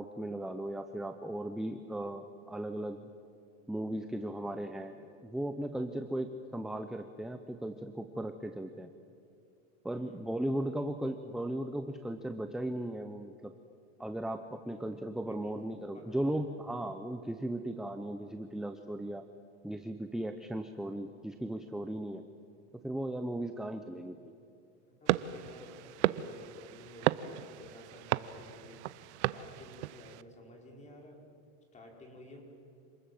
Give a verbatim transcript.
में लगा लो या फिर आप और भी अ, अलग-अलग मूवीज़ के जो हमारे हैं, वो अपने कल्चर को एक सँभाल के रखते हैं, अपने कल्चर को ऊपर रख के चलते हैं। पर बॉलीवुड का वो कल बॉलीवुड का कुछ कल्चर बचा ही नहीं है। वो मतलब अगर आप अपने कल्चर को प्रमोट नहीं करोगे, जो लोग, हाँ, वो घिसी पिटी कहानियां, घिसी पिटी लव स्टोरी या घिसी पिटी एक्शन स्टोरी जिसकी कोई स्टोरी नहीं है, तो फिर वो यार मूवीज कहाँ ही चलेगी फिर। स्टार्टिंग हुई है।